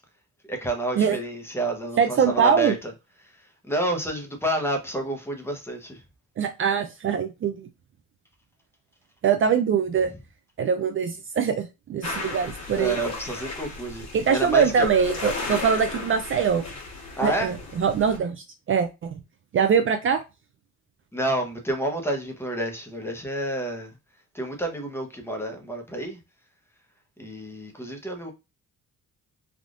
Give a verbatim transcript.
É canal diferenciado, não Você é de São passava na Paulo? aberta. Não, eu sou de- do Paraná, o pessoal confunde bastante. Ah, tá, entendi. Eu tava em dúvida. Era algum desses, desses lugares por aí. É, o pessoal sempre confunde. E tá Ainda chovendo mais que eu. também. Tô, tô falando aqui de Maceió, Ah, é? Ro- Nordeste. É, é. Já veio pra cá? Não, eu tenho maior vontade de vir pro Nordeste. O Nordeste é. Tenho muito amigo meu que mora, mora pra aí. E inclusive tem um amigo